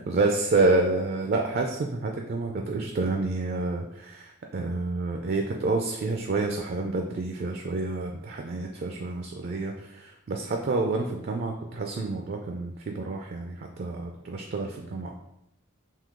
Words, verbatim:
بس آه، لا، حاسس ان حياة الجامعة كانت قشطة يعني. آه، آه، هي كانت اه فيها شوية صحيان بدري، فيها شوية امتحانات، فيها شوية مسؤولية. بس حتى وأنا في الجامعة كنت حاسس إن الموضوع كان فيه براح يعني، حتى كنت بشتغل في الجامعة.